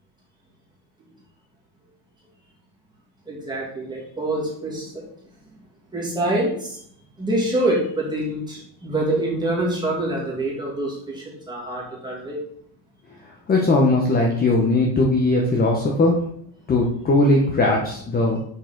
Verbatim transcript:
Exactly, like Paul's pres- precise, they show it, but the int- but the internal struggle and the weight of those visions are hard to convey. It's almost like you need to be a philosopher to truly grasp the